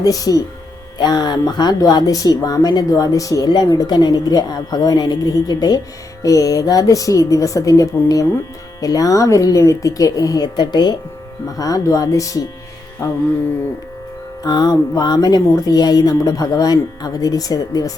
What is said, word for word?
ദ്വാദശി, മഹാദ്വാദശി, വാമന ദ്വാദശി എല്ലാം എടുക്കാൻ അനുഗ്രഹ ഭഗവാൻ അനുഗ്രഹിക്കട്ടെ. ഏകാദശി ദിവസത്തിന്റെ പുണ്യവും എല്ലാവരിലും എത്തിക്ക എത്തട്ടെ. മഹാദ്വാദശി ആ വാമനമൂർത്തിയായി നമ്മുടെ ഭഗവാൻ അവതരിച്ച ദിവസം